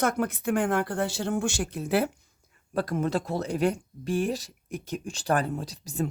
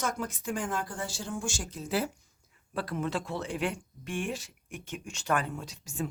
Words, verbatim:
takmak istemeyen arkadaşlarım bu şekilde. Bakın burada kol evi bir, iki, üç tane motif bizim